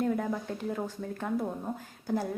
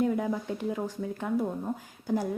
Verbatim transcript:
ഇവിടെ ബക്കറ്റിൽ റോസ് മിൽക്കാന്ന് തോന്നുന്നു. അപ്പം നല്ല